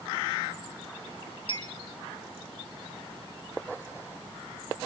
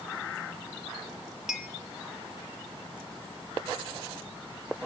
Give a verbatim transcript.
(no speech)